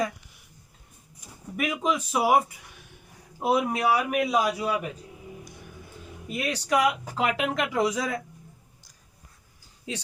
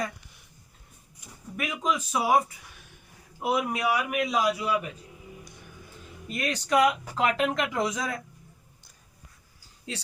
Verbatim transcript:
बिल्कुल सॉफ्ट और म्यार में लाजवाब है जी। ये इसका कॉटन का ट्राउजर है।